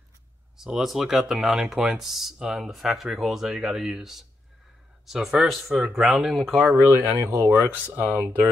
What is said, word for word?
So let's look at the mounting points uh, and the factory holes that you got to use. So first, for grounding the car, really any hole works. Um, there